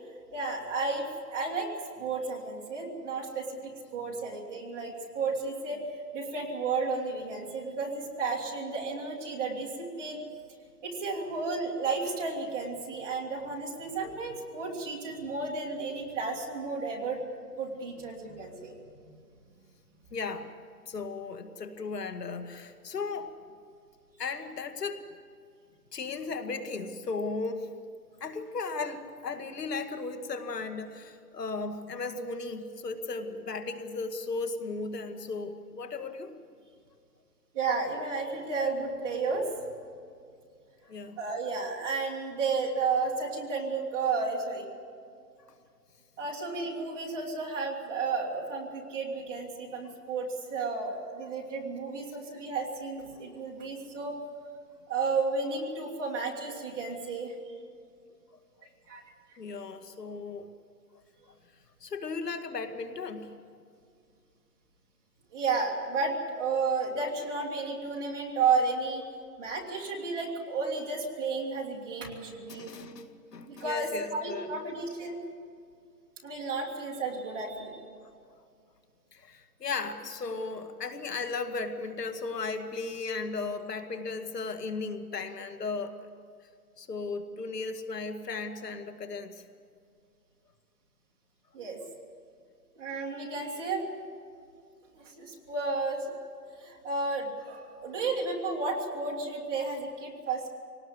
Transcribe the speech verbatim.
Yeah, I I like sports. I can say not specific sports anything like sports is a different world only we can say because this passion, the energy, the discipline, it's a whole lifestyle we can see. And honestly, sometimes sports teaches more than any classroom would ever could teach us. You can say. Yeah, so it's a true and uh, so and that's a change everything. So I think I I really like Rohit Sharma and uh, M S Dhoni. So it's a batting is uh, so smooth and so. What about you? Yeah, even I think they are good players. Yeah. Uh, yeah, and they uh, Sachin Tendulkar. Sorry, Uh, so many movies also have uh, from cricket we can see from sports uh, related movies also we have seen it will be so uh, winning too for matches we can say. Yeah. So so do you like a badminton? Yeah, but uh, that should not be any tournament or any match. It should be like only just playing as a game. It should be because Yes. Yes. having The competition will not feel such good. I feel. Yeah, so I think I love badminton. So I play and uh, badminton is uh, evening time and uh, so to nearest my friends and cousins. Yes, and we can say. Spurs. Uh, do you remember what sports you play as a kid first?